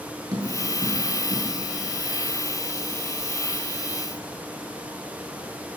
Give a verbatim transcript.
(no speech)